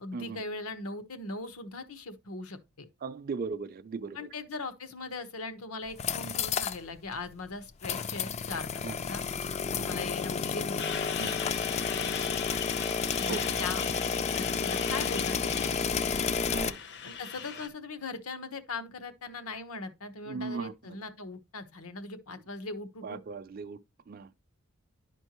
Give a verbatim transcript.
हं, अगदी हं. काही वेळेला नऊ ते नऊ सुद्धा ती शिफ्ट होऊ शकते. अगदी बरोबर आहे, अगदी पण बरोबर आहे. तेच जर ऑफिसमध्ये असेल आणि तुम्हाला एक फोन करून सांगितला, की आज माझा स्ट्रेच आहे चार तासाचा. मला यायला उशीर होईल. तर हो. त्या व्यक्तीला काय बोलणार तुम्ही? तसं तर कसं तुम्ही घरच्यांमध्ये काम करायला त्यांना नाही म्हणत ना. तुम्ही म्हणता, "अरे चल ना, आता उठ ना, झाले ना तुझे पाच वाजले, उठ, उठ, उठ." पाच वाजले, उठ ना.